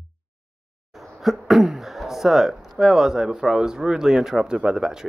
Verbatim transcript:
So, where was I before I was rudely interrupted by the battery?